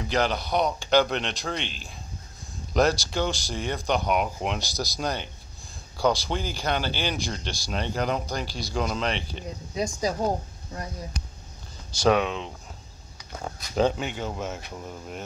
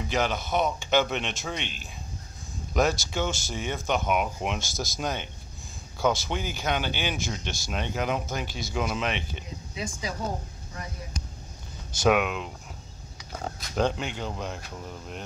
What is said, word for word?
We've got a hawk up in a tree. Let's go see if the hawk wants the snake. Cause Sweetie kind of injured the snake. I don't think he's going to make it. That's the hole right here. So let me go back a little bit.